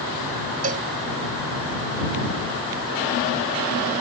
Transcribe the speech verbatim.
(no speech)